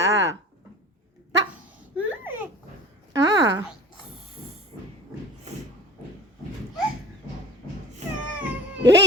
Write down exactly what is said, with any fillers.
ఏ